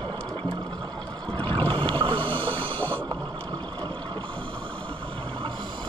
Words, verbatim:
(no speech)